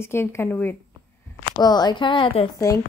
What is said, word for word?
This game kind of weird. Well, I kind of had to think